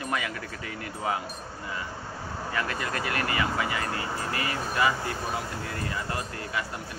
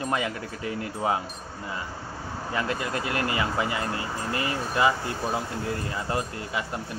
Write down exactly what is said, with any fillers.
Cuma yang gede-gede ini doang. Nah, yang kecil-kecil ini, yang banyak ini, ini udah diborong sendiri atau di custom sendiri.